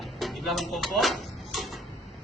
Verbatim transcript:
Di belakang kompor